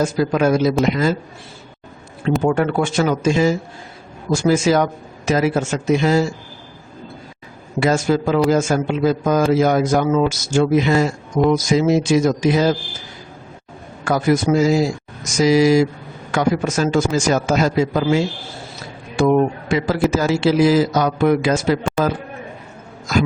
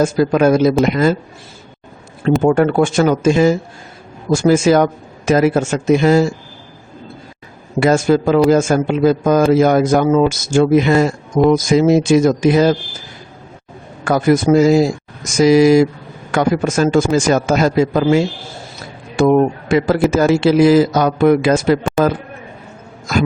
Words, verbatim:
Paper available हैं, important question होते हैं, उसमें से आप तैयारी कर सकते हैं। गैस पेपर हो गया, सैम्पल पेपर या एग्ज़ाम नोट्स जो भी हैं वो सेम ही चीज़ होती है। काफ़ी उसमें से काफ़ी परसेंट उसमें से आता है पेपर में। तो पेपर की तैयारी के लिए आप गैस पेपर